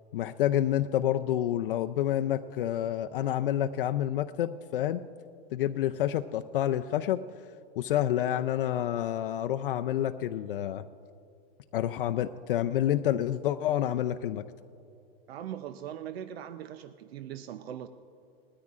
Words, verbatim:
محتاج ان انت برضو لو بما انك آه، انا عامل لك يا عم المكتب، فاهم؟ تجيب لي الخشب، تقطع لي الخشب وسهلة يعني. انا اروح اعمل لك ال اروح اعمل تعمل لي انت الاضاءة وانا اعمل لك المكتب. يا عم خلصان، انا كده كده عندي خشب كتير لسه مخلص